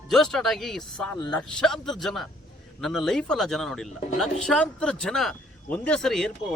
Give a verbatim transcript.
ಜೋ start ಆಗಿ ಸಾ ಲಕ್ಷಾಂತರ ಜನ, ನನ್ನ ಲೈಫಲ್ಲ ಜನ ನೋಡಿಲ್ಲ, ಲಕ್ಷಾಂತರ ಜನ ಒಂದೇ ಸರಿ ಏರ್ಪೋರ್ಟ್